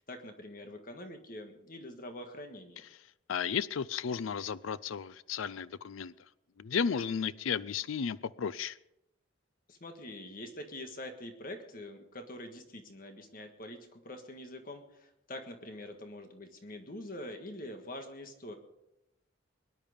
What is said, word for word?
Так, например, в экономике или здравоохранении. А если вот сложно разобраться в официальных документах, где можно найти объяснение попроще? Смотри, есть такие сайты и проекты, которые действительно объясняют политику простым языком. Так, например, это может быть «Медуза» или «Важные истории».